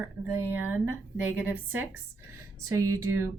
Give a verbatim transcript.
than negative six. So you do